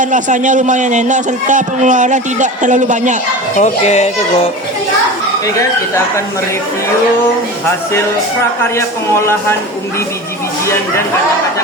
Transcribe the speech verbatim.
Rasanya lumayan enak serta pengeluaran tidak terlalu banyak. Oke, cukup. Oke guys, kita akan mereview hasil prakarya pengolahan umbi biji-bijian dan kacang-kacang